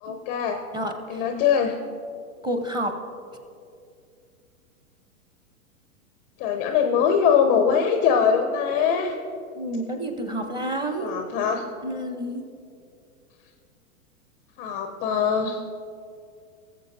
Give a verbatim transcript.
Ok, Rồi, em nói trước đi. cuộc học. Trời, nhỏ này mới vô mà quá trời luôn ta. Ừ, có nhiều từ học lắm. Học hả? Ừ. Học uh,